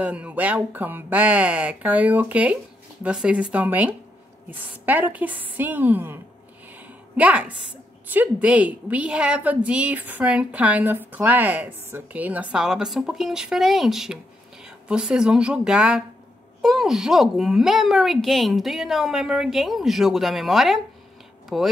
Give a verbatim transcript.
Welcome back! Are you okay? Vocês estão bem? Espero que sim! Guys, today we have a different kind of class, ok? Nossa aula vai ser um pouquinho diferente. Vocês vão jogar um jogo, um memory game. Do you know memory game? Jogo da memória?